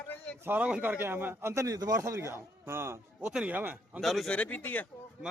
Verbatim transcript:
ਸਾਰਾ ਕੁਝ ਕਰਕੇ ਆਇਆ ਮੈਂ। ਅੰਦਰ ਨਹੀਂ ਦਰਬਾਰ ਸਾਹਿਬ ਨਹੀਂ ਗਿਆ। ਹਾਂ ਉੱਥੇ ਨਹੀਂ ਗਿਆ ਮੈਂ। ਦਾਰੂ ਸਵੇਰੇ ਪੀਤੀ ਆ।